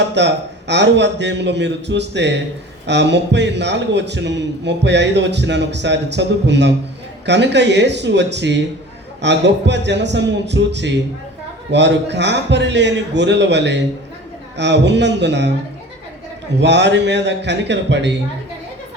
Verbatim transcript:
ఆరో అధ్యాయంలో మీరు చూస్తే ముప్పై నాలుగు వచ్చిన ముప్పై ఐదు వచ్చిన ఒకసారి చదువుకుందాం. కనుక యేసు వచ్చి ఆ గొప్ప జనసమూహం చూచి వారు కాపరి లేని గొర్రెల వలె ఉన్నందున వారి మీద కనికరపడి